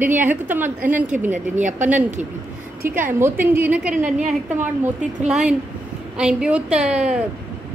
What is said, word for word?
ॾिनी आहे हिकु त मां इन्हनि खे बि न ॾिनी आहे पननि खे बि ठीकु आहे मोतियुनि जी इन करे न ॾिनी आहे हिकु त मां वटि मोती थुल्हा आहिनि ऐं ॿियो त